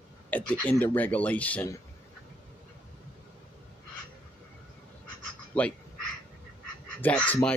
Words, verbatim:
at the end of regulation. Like, that's my